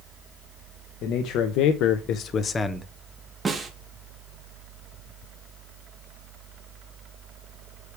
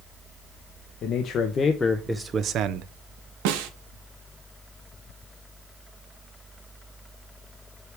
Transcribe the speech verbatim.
The nature of vapor is to ascend.